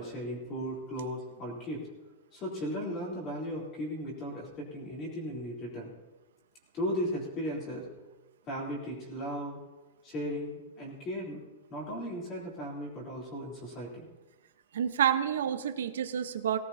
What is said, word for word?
sharing food, clothes, or gifts. So children learn the value of giving without expecting anything in return. Through these experiences, family teach love, sharing, and care not only inside the family but also in society. And family also teaches us about